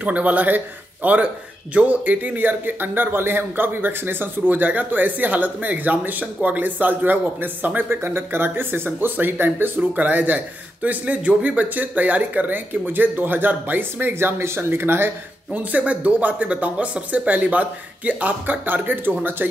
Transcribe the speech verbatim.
होने वाला है और जो अठारह ईयर के अंडर वाले हैं उनका भी वैक्सीनेशन शुरू हो जाएगा। तो ऐसी हालत में एग्जामिनेशन को अगले साल जो है वो अपने समय पे कंडक्ट करा के सेशन को सही टाइम पे शुरू कराया जाए। तो इसलिए जो भी बच्चे तैयारी कर रहे हैं कि मुझे दो हज़ार बाईस में एग्जामिनेशन लिखना है, उनसे मैं दो बातें बताऊंगा। सबसे पहली बात कि आपका टारगेट जो होना चाहिए